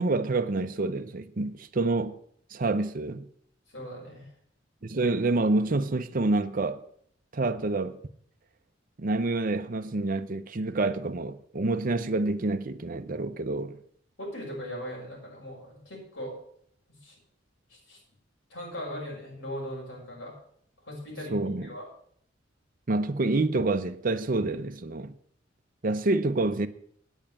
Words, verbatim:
方が高くなりそうで、それ人のサービス。そうだね。で、それで、まあもちろんその人もなんか、ただただ何も言わないで話すんじゃなくて、気遣いとかもおもてなしができなきゃいけないんだろうけど、ホテルとかやばいよね。だからもう結構しし単価上がるよね。労働の単価が。ホスピタリテそうね。ィでは。まあ特にいいとこは絶対そうだよね。その、安いとこは絶